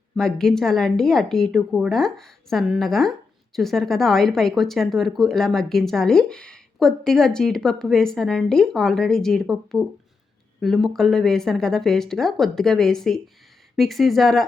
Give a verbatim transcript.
మగ్గించాలండి అటు ఇటు కూడా సన్నగా. చూసారు కదా ఆయిల్ పైకి వచ్చేంత వరకు ఇలా మగ్గించాలి. కొద్దిగా జీడిపప్పు వేసానండి. ఆల్రెడీ జీడిపప్పు ఉల్లి ముక్కల్లో వేసాను కదా పేస్ట్గా, కొద్దిగా వేసి మిక్సీ జార్